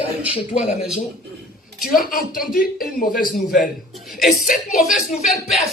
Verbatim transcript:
Chez toi à la maison, tu as entendu une mauvaise nouvelle. Et cette mauvaise nouvelle peut